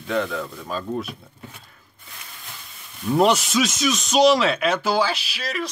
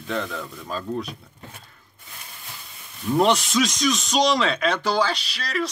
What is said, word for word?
Да-да, прям огурчик. Но сосисоны, это вообще